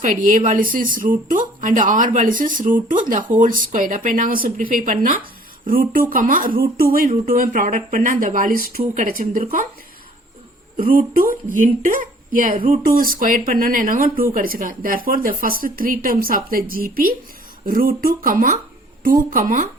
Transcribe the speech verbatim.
A values is root two and R values is root two the whole square. அப்ப நாங்க simplify பண்ணா root two comma root two by root two by product பண்ணா the values two கிடைச்சிருந்திருக்கும். root two into yeah root two squared பண்ணா என்னங்க two கிடைச்சிருக்கும். Therefore the first three terms of the G P root two comma two comma